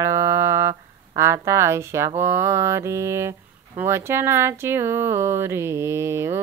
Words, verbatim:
आता ऐशा परी वचनाची ओरी